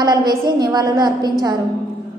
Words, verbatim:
పూలమాలలు వేసి నివాళులు అర్పించారు.